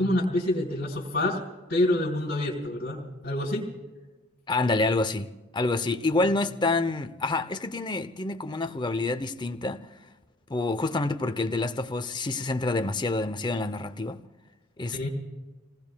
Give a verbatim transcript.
Como una especie de The Last of Us, pero de mundo abierto, ¿verdad? ¿Algo así? Ándale, algo así, algo así. Igual no es tan... Ajá, es que tiene, tiene como una jugabilidad distinta, po- justamente porque el de Last of Us sí se centra demasiado, demasiado en la narrativa. Es, Sí.